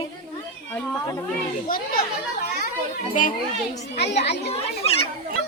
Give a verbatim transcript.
ಅಲ್ಲಿ